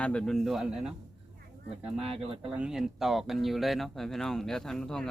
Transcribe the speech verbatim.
แบบด่วนๆเลยเนาะแล้วก็มาก็กำลังเห็นตอกกันอยู่เลยเนาะพี่น้องเดี๋ยวทางทุ่ง